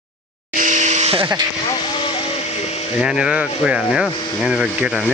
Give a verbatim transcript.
यहाँनिर उयो हाल्ने हो, यहाँनिर गेट हाल्ने।